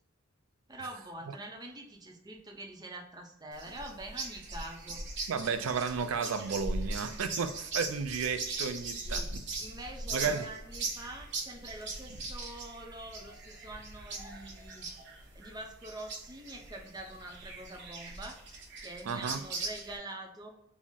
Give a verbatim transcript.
Però boh, Antonello Venditti c'è scritto che risiede a Trastevere, vabbè, in ogni caso. Vabbè, ci avranno casa a Bologna. Fai un giretto ogni tanto. Invece magari anni fa, sempre lo stesso, lo, lo stesso anno di, di Vasco Rossi, mi è capitata un'altra cosa bomba, che uh-huh. mi hanno regalato